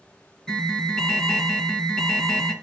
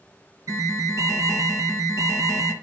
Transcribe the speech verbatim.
(no speech)